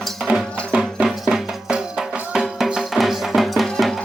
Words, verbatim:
(no speech)